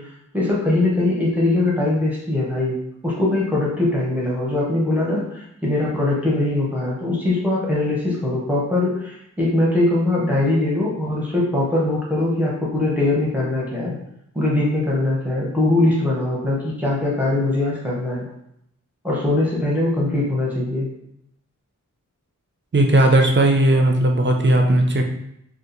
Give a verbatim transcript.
तो ये सब कहीं न कहीं एक तरीके का टाइम वेस्ट ही है भाई। उसको कहीं प्रोडक्टिव टाइम में लगाओ। जो आपने बोला ना कि मेरा प्रोडक्टिव नहीं हो पा रहा, तो उस चीज़ को आप एनालिसिस करो प्रॉपर। एक मैं तो ये कहूँगा आप डायरी ले लो और उसपे प्रॉपर नोट करो कि आपको पूरे डे में करना क्या है, पूरे दिन में करना क्या है। टू डू लिस्ट बनाओ अपना कि क्या-क्या कार्य मुझे आज करना है और सोने से पहले वो कंप्लीट होना चाहिए। ठीक है आदर्श भाई, ये मतलब बहुत ही आपने अच्छे